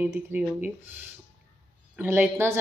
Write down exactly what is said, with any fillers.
दिख रही होगी। मतलब इतना